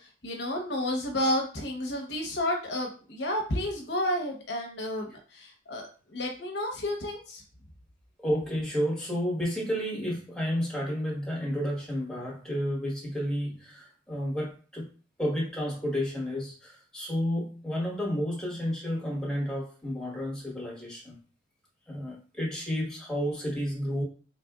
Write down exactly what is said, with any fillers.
you know, knows about things of this sort, uh, yeah, please go ahead and um, uh, let me know a few things. Okay, sure. So basically, if I am starting with the introduction part, uh, basically, uh, what public transportation is. So one of the most essential component of modern civilization. Uh, it shapes how cities grow,